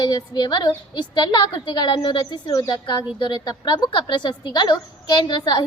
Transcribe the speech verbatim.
ತೇಜಸ್ವಿಯವರು ಇಷ್ಟೆಲ್ಲ ಕೃತಿಗಳನ್ನು ರಚಿಸಿರುವುದಕ್ಕಾಗಿ ದೊರೆತ ಪ್ರಮುಖ ಪ್ರಶಸ್ತಿಗಳು ಕೇಂದ್ರ